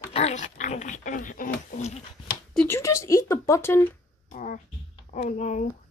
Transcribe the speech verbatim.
Did you just eat the button? Uh, oh no.